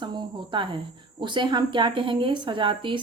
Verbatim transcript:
समूह होता है उसे हम क्या कहेंगे? सजातीय